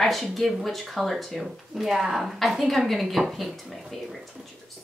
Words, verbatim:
I should give which color to. Yeah. I think I'm gonna give pink to my favorite teachers.